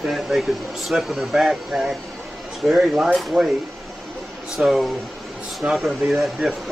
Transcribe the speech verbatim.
that they could slip in their backpack. It's very lightweight, so it's not going to be that difficult.